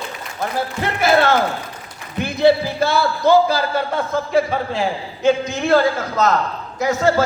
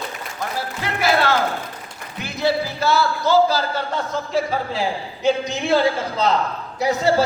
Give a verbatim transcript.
और मैं फिर कह रहा हूं, बीजेपी का दो कार्यकर्ता सबके घर में है, एक टीवी और एक अखबार। कैसे